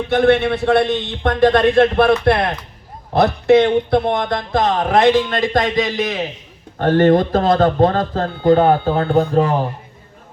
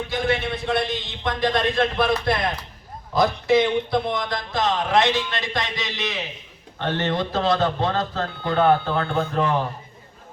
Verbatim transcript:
ಕೆಲವೇ ನಿಮಿಷಗಳಲ್ಲಿ ಈ ಪಂದ್ಯದ ರಿಸಲ್ಟ್ ಬರುತ್ತೆ. ಅಷ್ಟೇ ಉತ್ತಮವಾದಂತ ರೈಡಿಂಗ್ ನಡೀತಾ ಇದೆ ಇಲ್ಲಿ. ಅಲ್ಲಿ ಉತ್ತಮವಾದ ಬೋನಸ್ ಅನ್ನು ಕೂಡ ತಗೊಂಡು ಬಂದ್ರು.